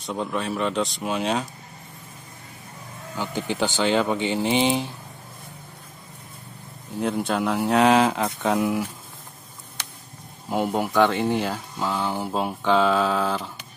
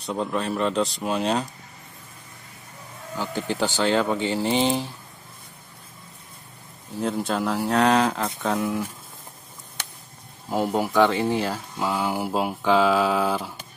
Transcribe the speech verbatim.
Sobat Rahim Radar semuanya, aktivitas saya pagi ini ini rencananya akan mau bongkar ini ya, mau bongkar